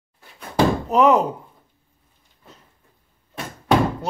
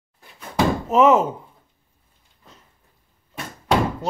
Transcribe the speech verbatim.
Whoa!